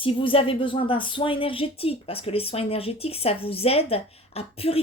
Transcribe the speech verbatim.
Si vous avez besoin d'un soin énergétique, parce que les soins énergétiques, ça vous aide à purifier